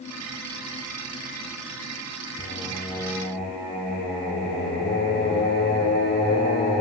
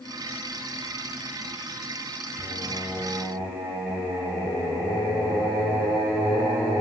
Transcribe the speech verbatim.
(no speech)